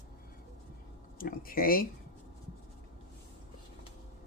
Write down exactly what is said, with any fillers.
Okay.